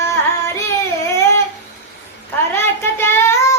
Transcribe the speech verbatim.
रे करकट